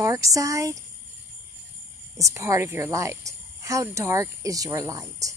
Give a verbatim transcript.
dark side is part of your light. How dark is your light?